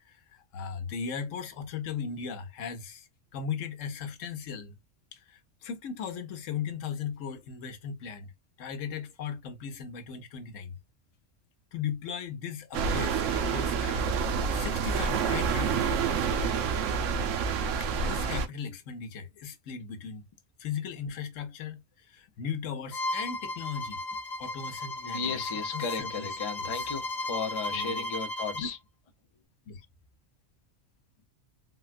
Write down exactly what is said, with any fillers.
Uh, the Airports Authority of India has committed a substantial fifteen thousand to seventeen thousand crore investment plan targeted for completion by twenty twenty-nine. To deploy these upgrades across sixty-five high-quality airports, this capital expenditure is split between physical infrastructure, new towers, and technology, automation, Yes, navigation, yes, and correct, correct. surface And thank areas. you for uh, sharing So, your thoughts. yeah.